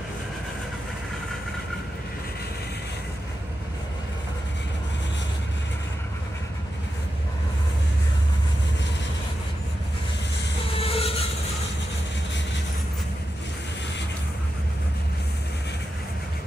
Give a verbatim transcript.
(no speech)